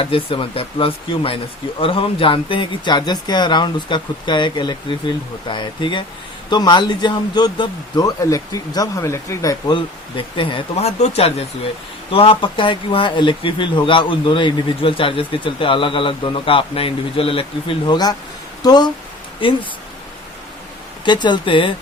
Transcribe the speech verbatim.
Charges से बनता है, प्लस क्यू माइनस क्यू। और हम जानते हैं कि चार्जेस के अराउंड उसका खुद का एक इलेक्ट्रिक फील्ड होता है, ठीक है। तो मान लीजिए हम जो जब दो इलेक्ट्रिक जब हम इलेक्ट्रिक डाइपोल देखते हैं तो वहां दो चार्जेस हुए, तो वहां पक्का है कि वहां इलेक्ट्रिक फील्ड होगा, उन दोनों इंडिविजुअल चार्जेस के चलते अलग अलग दोनों का अपना इंडिविजुअल इलेक्ट्रिक फील्ड होगा। तो इन के चलते